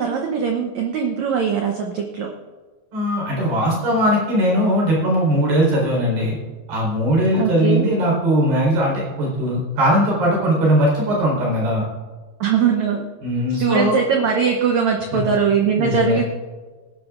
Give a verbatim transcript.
తర్వాత మీరెం ఎంత ఇంప్రూవ్ అయ్యారు ఆ సబ్జెక్ట్‌లో? ఆ! అంటే వాస్తవానికి నేను డిప్లొమా మూడేళ్ళు చదివానండి. ఆ మూడేళ్ళు ఓకే. చదివింది నాకు మాక్సిమం అంటే కొంచెం కాలంతో పాటు కొన్ని కొన్ని మర్చిపోతూ ఉంటాం గదా! అవును. హ్మ్. సో స్టూడెంట్స్ అయితే మరీ ఎక్కువగా మర్చిపోతారు. నిన్న నిజమే. చదివి